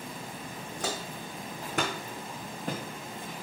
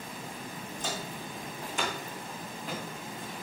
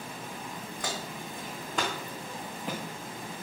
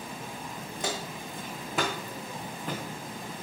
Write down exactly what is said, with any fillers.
(no speech)